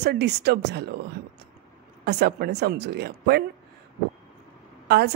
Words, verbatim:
असं डिस्टर्ब झालं होतं असं आपण समजूया. पण आज